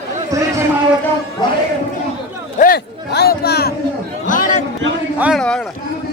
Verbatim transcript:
திருச்சி மாவட்டம் வாங்கடா வாங்கடா